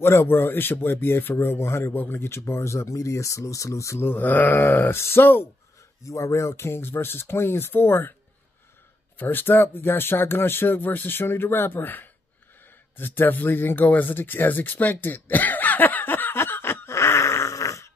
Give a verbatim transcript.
What up, world? It's your boy B A for Real one hundred. Welcome to Get Your Bars Up Media. Salute, salute, salute. Uh, so, U R L Kings versus Queens four. First up, we got Shotgun Suge versus Shuni the Rapper. This definitely didn't go as as expected.